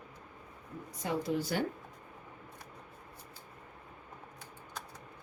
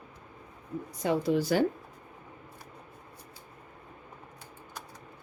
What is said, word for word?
south ocean,